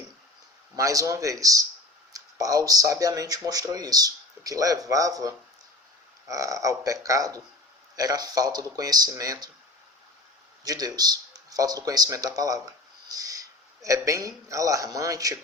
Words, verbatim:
mais uma vez, Paulo sabiamente mostrou isso. O que levava a, ao pecado era a falta do conhecimento de Deus, a falta do conhecimento da palavra. É bem alarmante